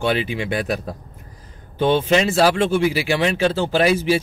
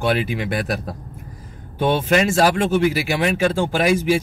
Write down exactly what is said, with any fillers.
Quality में बेहतर था। तो फ्रेंड्स आप लोग को भी रिकमेंड करता हूँ, प्राइस भी